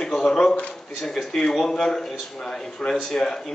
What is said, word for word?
Los de rock dicen que Stevie Wonder es una influencia